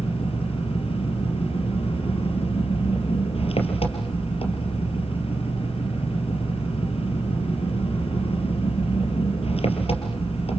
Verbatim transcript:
(no speech)